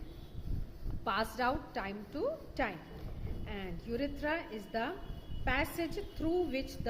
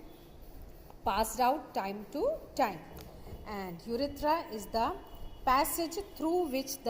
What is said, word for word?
passed out time to time. And urethra is the passage through which the